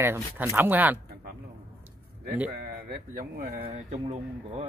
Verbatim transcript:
Này thành phẩm của anh. Thành phẩm luôn. Rép, Nh... rép giống chung luôn của